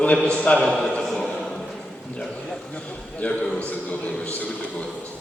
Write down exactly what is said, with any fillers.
Не підстави для такого. Дякую. Дякую, Василь Володимирович.